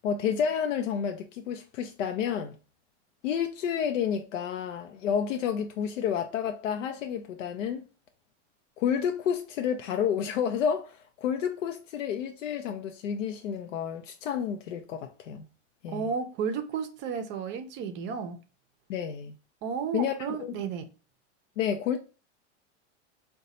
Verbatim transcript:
뭐 대자연을 정말 느끼고 싶으시다면 일주일이니까 여기저기 도시를 왔다 갔다 하시기보다는 골드코스트를 바로 오셔서 골드코스트를 일주일 정도 즐기시는 걸 추천드릴 것 같아요. 예. 어, 골드코스트에서 일주일이요? 네. 어, 왜냐면, 그럼, 네네. 네, 골,